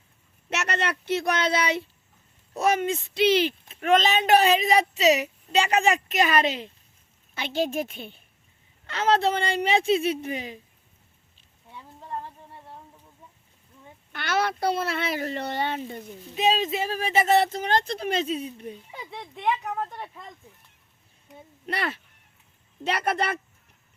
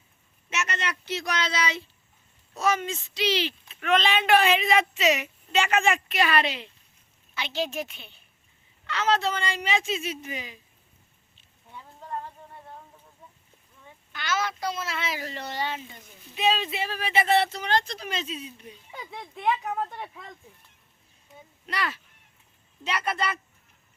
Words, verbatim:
দেখা যাক কি করা যায়। ও মিস্টিক, রোনাল্ডো হেরে যাচ্ছে, দেখা যাক কে হারে আর কে জেতে। আমার তো মনে হয় মেসি জিতবে। আমার তো মনে হয় রোনাল্ডো জিতবে। যেভাবে দেখা যাচ্ছে মনে হচ্ছে তো মেসি জিতবে। দেখ আমার তো ফেলছে না, দেখা যাক